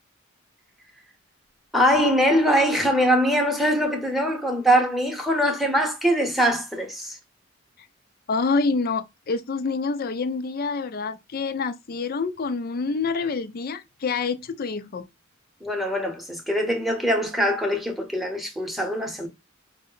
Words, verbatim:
Ay, Nelva, hija, amiga mía, no sabes lo que te tengo que contar. Mi hijo no hace más que desastres. Ay, no, estos niños de hoy en día de verdad que nacieron con una rebeldía que ha hecho tu hijo. Bueno, bueno, pues es que le he tenido que ir a buscar al colegio porque le han expulsado una semana.